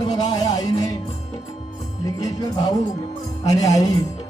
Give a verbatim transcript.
बघा आईने लिंगेश्वर भाऊ आणि आई